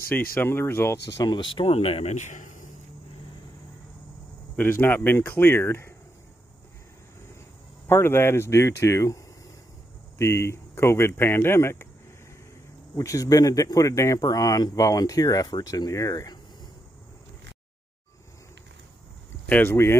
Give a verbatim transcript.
See some of the results of some of the storm damage that has not been cleared. Part of that is due to the COVID pandemic, which has been a, put a damper on volunteer efforts in the area. As we